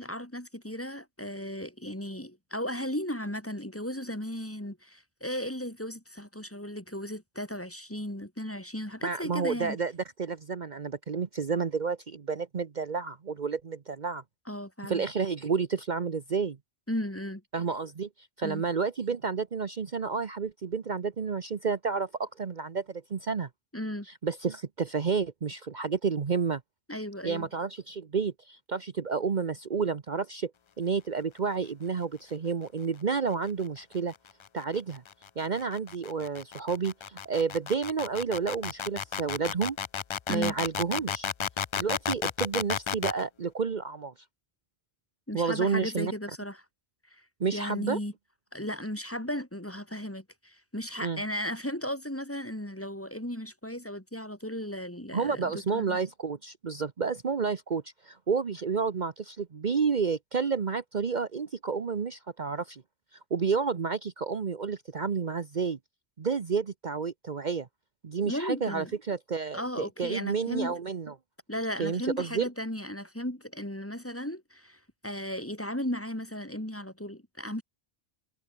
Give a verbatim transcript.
أعرف ناس كتيرة آآ يعني أو أهالينا عامةً اتجوّزوا زمان، آآ اللي اتجوّزت تسعتاشر واللي اتجوّزت تلاتة وعشرين واتنين وعشرين وحاجات ما زي ما كده هو ده يعني. ده ده اختلاف زمن، أنا باكلّمِك في الزمن دلوقتي البنات متدلّعة والولاد متدلّعة، آه وفي فعلًا. الآخر هيجيبوا لي طفل عامل إزاي، إمم، إمم، فاهمة قصدي؟ إمم. فلمّا دلوقتي بنت عندها اتنين وعشرين سَنة آه يا حبيبتي البنت اللي عندها اتنين وعشرين سَنة تعرف أكتر من اللي عندها تلاتين سَنة، إمم. بس في التفاهات مش في الحاجات المهمة، أيوه، يعني ما أيوه. تعرفش تشيل بيت، ما تعرفش تبقى أم مسؤولة، ما تعرفش إن هي تبقى بتوعّي ابنها وبتفهّمه إن ابنها لو عنده مشكلة تعالجها، يعني أنا عندي آآ صحابي آآ باتضايق منهم أوي لو لقوا مشكلة في ولادهم ما إمم. يعالجوهمش، دلوقتي الطب النفسي بقى لكل الأعمار. مش وما حابة حاجة أظنش زي إن كده إحنا بصراحة. مش حابة؟ يعني لأ مش حابة م هافهّمِك، مش ح إمم. أنا أنا فهمت قصدِك مثلًا إن لو ابني مش كويس أودّيه على طول ال هُم بقوا الدكتور اسمهم life النفسي. coach بالضبط، بقى اسمهم life coach وهو بيخ بيقعد مع طفلِك بيتكلّم معاه بطريقة أنتِ كأم مش هتعرفي، وبيقعد معاكِ كأم يقول لِك تتعاملي معاه إزاي، ده زيادة تعو توعية، دي مش حاجة على ممكن. فكرة ت آه ت أوكي تعيب أنا منّي أو فهمت منّه، لا، لأ أنا فهمتِ فهمت حاجة قصدي؟ تانية، أنا فهمت إن مثلًا آآ يتعامل معاه مثلًا ابني على طول، لأ مش